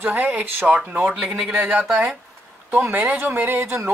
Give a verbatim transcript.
जो है एक शॉर्ट नोट लिखने के लिए जाता है। तो मैंने जो मेरे जो